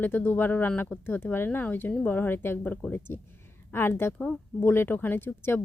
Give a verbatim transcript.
তো দুবারও রান্না করতে হতে পারে না, ওই জন্য বড় হাঁড়িতে একবার করেছি। আর দেখো বুলেট ওখানে চুপচাপ